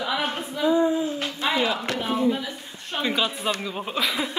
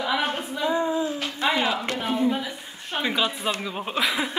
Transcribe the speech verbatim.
Anna, bist du dann? Ah ja, genau. Man ist schon. Ich bin gerade zusammengebrochen.